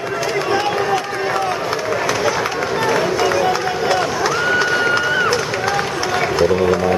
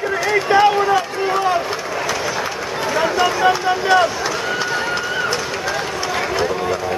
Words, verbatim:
Eat that one up, Yum, yum, yum, yum, yum.